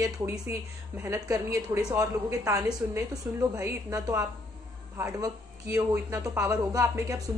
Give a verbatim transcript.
थोड़ी सी मेहनत करनी है, थोड़े से और लोगों के ताने सुनने, तो सुन लो भाई। इतना तो आप हार्डवर्क किए हो, इतना तो पावर होगा आप में कि आप सुन